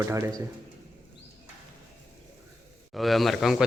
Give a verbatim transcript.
વઢાડે છે હવે અમારે કંકોત્રી